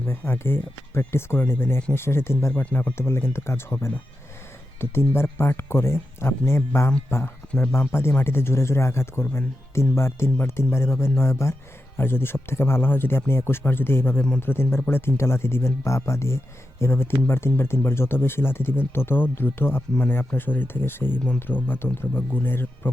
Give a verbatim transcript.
আগে প্র্যাকটিস করে নেবেন। এক নিঃশ্বাসে তিনবার পাঠ না করতে পারলে কিন্তু কাজ হবে না। তো তিনবার পাঠ করে আপনি বাম পা আপনার বাম পা দিয়ে মাটিতে জোরে জোরে আঘাত করবেন তিনবার তিনবার তিনবার এভাবে নয়বার। আর যদি সব থেকে ভালো হয় যদি আপনি একুশ বার যদি এইভাবে মন্ত্র তিনবার পড়ে তিনটা লাথি দিবেন বা পা দিয়ে এভাবে তিনবার তিনবার তিনবার যত বেশি লাথি দিবেন তত দ্রুত মানে আপনার শরীর থেকে সেই মন্ত্র বা তন্ত্র বা গুণের